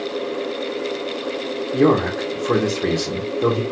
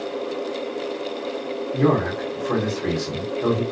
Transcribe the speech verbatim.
Yorick, for this reason, though he